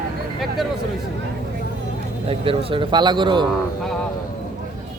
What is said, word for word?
এক দেড় বছর হয়েছে। এক দেড় বছর। এটা পালা গরু?